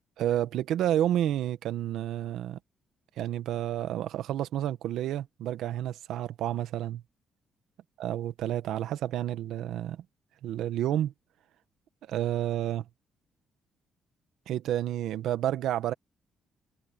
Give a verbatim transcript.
آه، قبل كده يومي كان آه، يعني بخلص مثلا كلية برجع هنا الساعة أربعة مثلا أو تلاتة على حسب يعني ال ال اليوم. آه، ايه تاني ب- برجع برجع